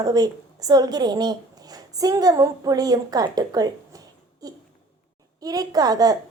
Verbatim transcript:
ஆகவே சொல்கிறேனே, சிங்கமும் புலியும் காட்டுக்குள் இறைக்காக